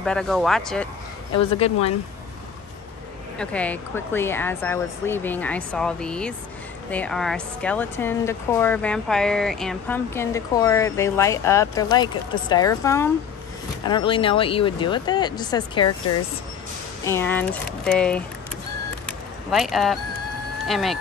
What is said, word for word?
Better go watch it. It was a good one. Okay, quickly as I was leaving, I saw these. They are skeleton decor, vampire, and pumpkin decor. They light up. They're like the styrofoam. I don't really know what you would do with it. It just says characters. And they light up and make